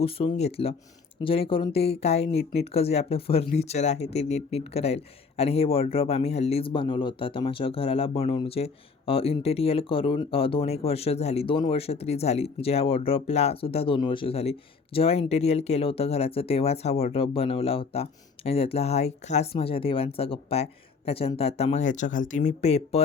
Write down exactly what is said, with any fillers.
पुसून घेतलं, जेणेकरून ते काय नीटनेटकं जे आपलं फर्निचर आहे ते नीटनेटकं राहील. आणि हे वॉर्डरोब आम्ही हल्लीच बनवलं होतं. आता माझ्या घराला बनवून म्हणजे इंटेरियर करून दोन एक वर्ष झाली, दोन वर्ष तरी झाली. म्हणजे ह्या वॉर्डरोबला सुद्धा दोन वर्ष झाली. जेव्हा इंटेरियर केलं होतं घराचं तेव्हाच हा वॉर्डरोब बनवला होता आणि त्यातला हा एक खास माझ्या देवांचा गप्पा आहे. त्याच्यानंतर आता मग ह्याच्या खालती मी पेपर